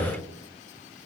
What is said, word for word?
(no speech)